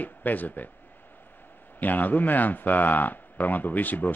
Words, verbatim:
παίζεται. Για να δούμε αν θα πραγματοποιήσει μπροστά.